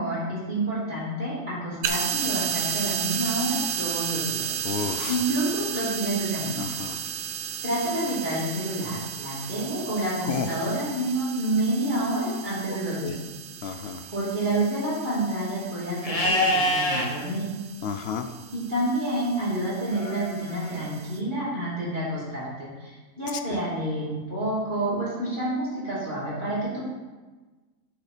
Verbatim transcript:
Es importante acostarte y levantarte a la misma hora todos los días, Uf, incluso los fines de semana. ajá. Trata de dejar el celular, la tele o la ¿Cómo? computadora al menos media hora antes de dormir, Ajá, porque la luz de las pantallas puede hacerte reflexionar al dormir. ajá. Y también ayuda a tener una rutina tranquila antes de acostarte, ya sea leer un poco o escuchar música suave para que tu